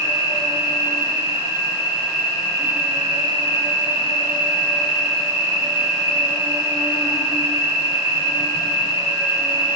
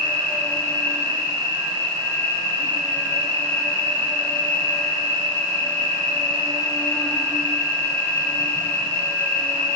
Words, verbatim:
(no speech)